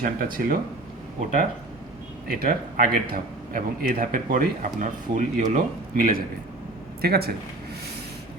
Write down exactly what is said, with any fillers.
ঝানটা ছিল ওটার এটার আগের ধাপ, এবং এই ধাপের পরেই আপনার ফুল ইয়েলো মিলে যাবে। ঠিক আছে,